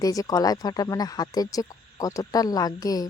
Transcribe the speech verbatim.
এই যে কলাই ফাটা মানে হাতের যে কতটা লাগে